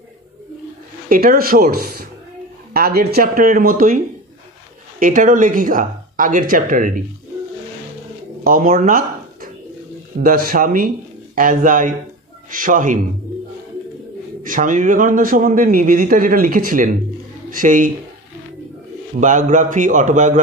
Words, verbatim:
এটারও সোর্স আগের চ্যাপ্টারের মতোই, এটারও লেখিকা আগের চ্যাপ্টারেরই, অমরনাথ দ্য স্বামী অ্যাজ আই শ হিম। স্বামী বিবেকানন্দ সম্বন্ধে নিবেদিতা যেটা লিখেছিলেন সেই বায়োগ্রাফি অটোবায়োগ্রাফি